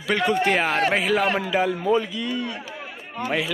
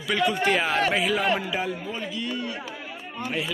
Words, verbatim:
बिल्कुल तैयार महिला मंडल मौलगी महिला